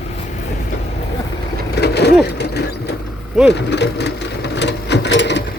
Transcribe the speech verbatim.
Uy!